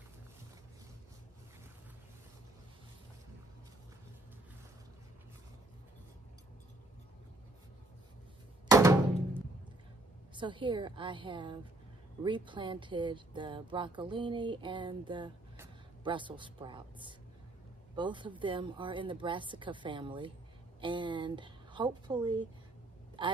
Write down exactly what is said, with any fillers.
So here I have replanted the broccolini and the Brussels sprouts. Both of them are in the brassica family, and hopefully